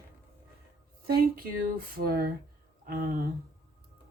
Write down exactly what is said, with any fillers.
Thank you for um,